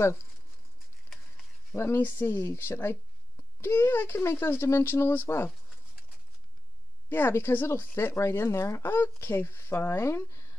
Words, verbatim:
So, let me see. Should I... Yeah, I can make those dimensional as well. Yeah, because it'll fit right in there. Okay, fine.